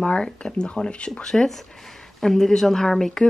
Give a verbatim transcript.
Maar ik heb hem er gewoon eventjes opgezet. En dit is dan haar make-up.